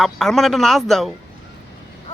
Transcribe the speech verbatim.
আর মানে একটা নাচ দাও।